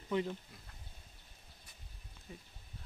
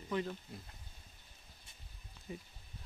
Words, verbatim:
Buyurun. Hı.